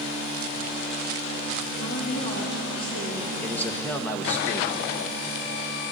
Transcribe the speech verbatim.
It was of him I was speaking.